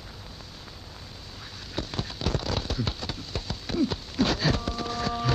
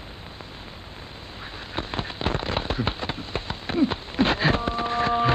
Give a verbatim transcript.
(no speech)